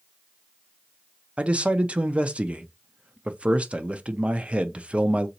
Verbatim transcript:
I decided to investigate, but first I lifted my head to feel my